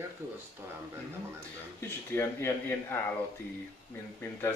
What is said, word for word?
Az talán benne van ebben. Kicsit ilyen, ilyen, ilyen állati, mint, mint ez